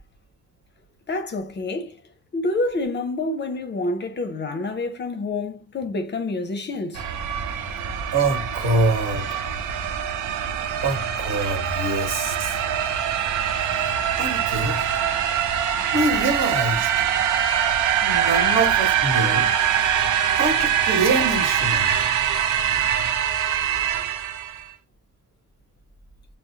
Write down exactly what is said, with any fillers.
That's okay. Do you remember when we wanted to run away from home to become musicians? Oh god, oh god, yes. And then we realized none of us knew how to play an instrument.